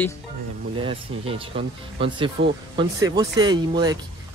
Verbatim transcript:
É, mulher assim, gente, quando, quando você for, quando você, você aí, moleque,